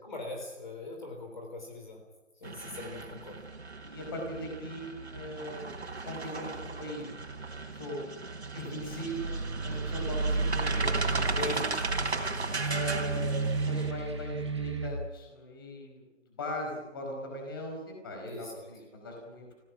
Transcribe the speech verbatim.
Como merece, eh, eu também concordo com essa visão. Sim, sinceramente concordo. E a partir daqui, eh, basicamente foi estou reconhecido, depois vem vem os militantes e de base, rodam também neles e pá, e acaba por Exato. ser isso, mas acho que o